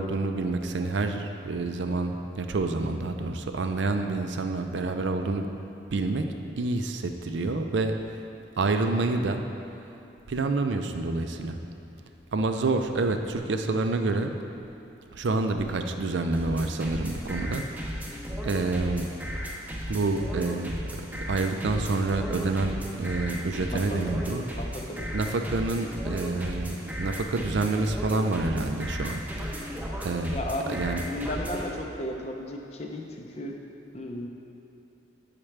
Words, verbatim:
olduğunu bilmek seni her zaman, ya çoğu zaman daha doğrusu anlayan bir insanla beraber olduğunu bilmek iyi hissettiriyor ve ayrılmayı da planlamıyorsun dolayısıyla. Ama zor. Evet, Türk yasalarına göre şu anda birkaç düzenleme var sanırım bu konuda. Ee, bu e, ayrıldıktan sonra ödenen e, ücrete ne deniyordu? Nafakanın e, nafaka düzenlemesi falan var herhalde şu an. Ee, yani